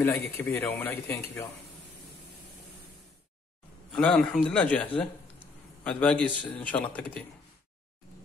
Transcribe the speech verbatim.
ملاقة كبيرة وملاقتين كبيرة. الآن الحمد لله جاهزة، بعد باقي إن شاء الله التقديم.